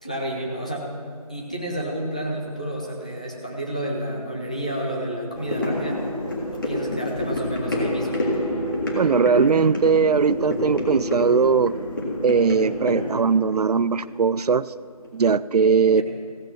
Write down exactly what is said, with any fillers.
Claro, y, o sea, ¿y tienes algún plan en el futuro, o sea, de expandir lo de la mueblería o lo de la comida rápida? ¿O piensas quedarte más o menos ahí mismo? Bueno, realmente ahorita tengo pensado eh, pre- abandonar ambas cosas, ya que